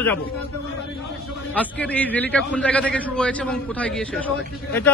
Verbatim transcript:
যাব। আজকের এই র্যালিটা কোন জায়গা থেকে শুরু হয়েছে এবং কোথায় গিয়ে শেষ হবে? এটা